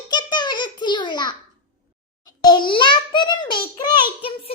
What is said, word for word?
വിധത്തിലുള്ള എല്ലാത്തരം bakery items